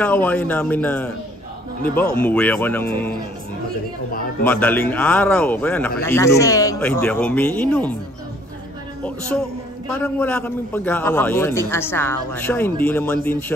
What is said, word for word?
Naawain namin na, di ba, umuwi ako ng madaling araw, kaya nakainom, ay hindi ako umiinom. So, parang wala kaming pag-aawayan. Makabuting asawa. Siya, hindi naman din siya